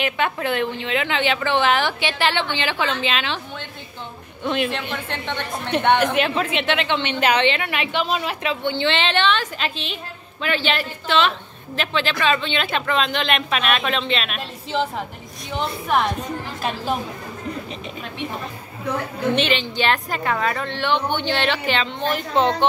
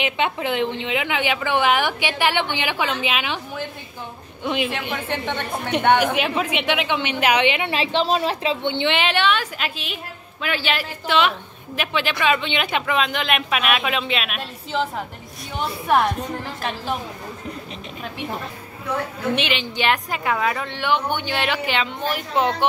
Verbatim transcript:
arepas, pero de buñuelos no había probado. ¿Qué tal los buñuelos colombianos? Muy rico. cien por ciento recomendado. cien por ciento recomendado. ¿Vieron? No hay como nuestros buñuelos. Aquí, bueno, ya todos, después de probar buñuelos, están probando la empanada Ay, colombiana. Deliciosa, deliciosa. Me encantó. Repito. Miren, ya se acabaron los buñuelos, quedan muy pocos.